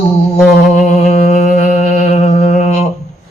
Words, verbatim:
الله.